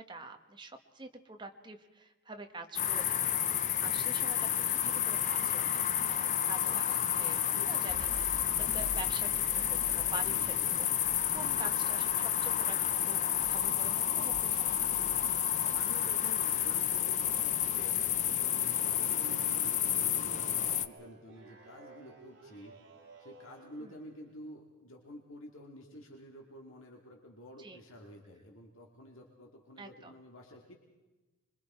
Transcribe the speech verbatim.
টা আপনি সবচাইতে প্রোডাক্টিভ ভাবে কাজ করে থাকেন? আর সেই সময়টা আপনি কিভাবে করে কাজে কাজে লাগান? যে থাকে না যে আমি এটা ব্যবসার ক্ষেত্রে হোক বা বাড়ির ক্ষেত্রে হোক, কোন কাজটা আসলে সবচেয়ে প্রোডাক্টিভ ভ ভাবে করে থাকেন এবং কোন সময়টা? আমি যখন দৈনন্দিন যে আমি দৈনন্দিন যে কাজগুলো করছি, সেই হুম, কাজগুলোতে আমি কিন্তু যখন করি তখন নিশ্চয়ই শরীরের উপর, মনের উপর একটা বড় জি, প্রেশার হয়ে যায় এবং তখনই যত ততক্ষণে যতক্ষণ একদম। আমি বাসায় ফি